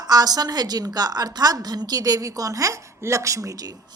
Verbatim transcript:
आसन है जिनका, अर्थात धन की देवी कौन है, लक्ष्मी जी।